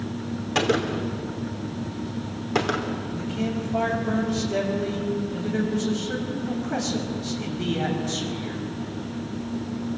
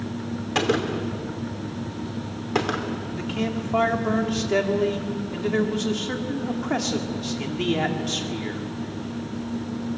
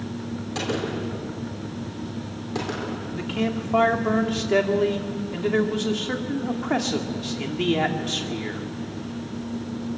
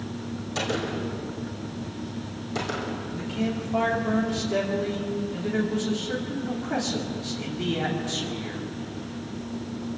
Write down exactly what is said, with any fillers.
The campfire burned steadily, and there was a certain oppressiveness in the atmosphere.